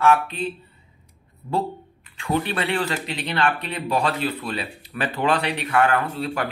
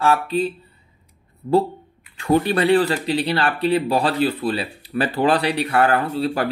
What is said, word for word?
आपकी बुक छोटी भले हो सकती है लेकिन आपके लिए बहुत यूजफुल है। मैं थोड़ा सा ही दिखा रहा हूँ क्योंकि